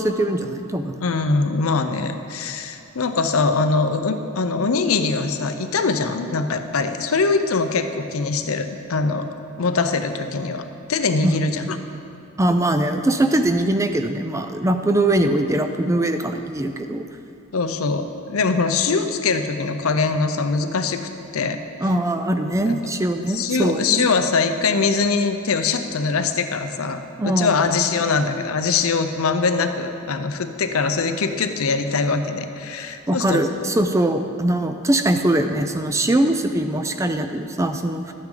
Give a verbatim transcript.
せてるんじゃない多分。うん、まあね。なんかさ、あの、うあの、おにぎりはさ、傷むじゃん。なんかやっぱり。それをいつも結構気にしてる。あの、持たせるときには。手で握るじゃん。あ、まあね、私は手で握んないけどね、まあ、ラップの上に置いて、ラップの上から握るけど。そうそう。でもほら、塩つけるときの加減がさ、難しくって。ああ、あるね。塩ね。塩、そう。塩はさ、一回水に手をシャッと濡らしてからさ、うちは味塩なんだけど、味塩をまんべんなくあの振ってから、それでキュッキュッとやりたいわけで。わかる。そうそう。あの、確かにそうだよね。その塩むすびもしっかりだけどさ、その、